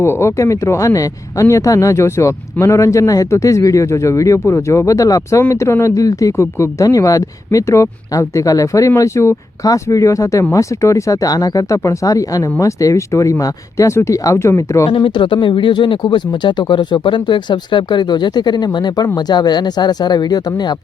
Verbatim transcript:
Okay મિત્રો, અને અન્યથા ન જોશો. મનોરંજનના હેતુથી જ વિડીયો જોજો. વિડીયો પૂરો જોવા બદલ આપ સૌ મિત્રોનો દિલથી ખૂબ ખૂબ ધન્યવાદ. મિત્રો, આવતીકાલે ફરી મળીશું ખાસ વિડીયો સાથે, મસ્ત સ્ટોરી સાથે, આના કરતાં પણ સારી અને મસ્ત એવી સ્ટોરીમાં. ત્યાં સુધી આવજો મિત્રો. અને મિત્રો, તમે વિડીયો જોઈને ખૂબ જ મજા તો કરો છો, પરંતુ એક સબસ્ક્રાઇબ કરી દો, જેથી કરીને મને પણ મજા આવે અને સારા સારા વિડીયો તમને આપ